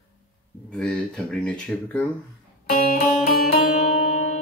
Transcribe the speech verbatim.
وتمرين تشيبكم.